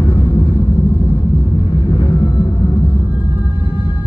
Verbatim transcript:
(no speech)